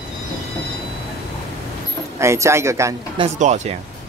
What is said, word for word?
哎，加一个干，那是多少钱？